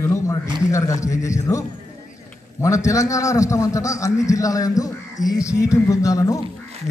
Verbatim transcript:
మన డీటీ గారు కలిసి ఏం చేశారు, మన తెలంగాణ రాష్ట్రం అంతటా అన్ని జిల్లాల యందు ఈ సీటు బృందాలను